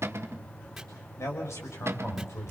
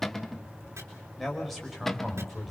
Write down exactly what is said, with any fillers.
Now let us return home to